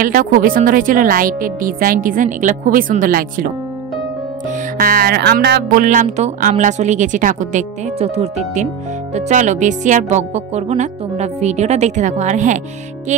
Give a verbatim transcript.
প্যান্ডেলটা খুবই সুন্দর হয়েছিল, লাইটের ডিজাইন ডিজাইন এগুলো খুবই সুন্দর লাগছিল। আর আমরা বললাম তো আমলাশলি গেছি ঠাকুর দেখতে চতুর্থীর দিন। তো চলো বেশি আর বক বক করবো না, তোমরা ভিডিওটা দেখতে থাকো। আর হ্যাঁ, কে